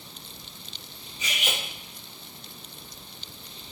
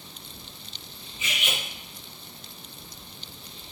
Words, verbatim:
(no speech)